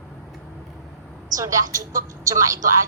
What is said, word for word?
Sudah cukup, cuma itu aja.